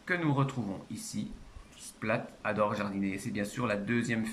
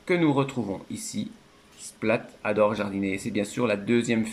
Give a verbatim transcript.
que nous retrouvons ici. Splat adore jardiner. C'est bien sûr la deuxième